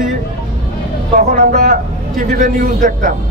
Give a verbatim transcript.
তখন আমরা টিভিতে নিউজ দেখতাম।